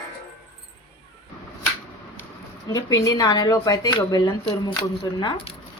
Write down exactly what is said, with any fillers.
ఇంకా పిండి నానలోపు అయితే ఇక బెల్లం తురుముకుంటున్నా.